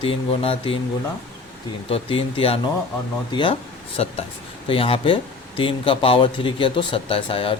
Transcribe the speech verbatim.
तीन गुना तीन गुना तीन, तो तीन तिया नौ और नौ तिया सत्ताईस। तो यहाँ पे तीन का पावर थ्री किया तो सत्ताईस आया और